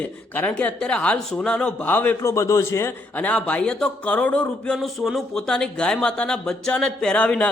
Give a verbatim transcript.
કારણ કે અત્યારે હાલ સોનાનો ભાવ એટલો બધો છે અને આ ભાઈએ તો કરોડો રૂપિયાનું સોનું પોતાની ગાય માતાના બચ્ચાને જ પહેરાવી નાખ્યું.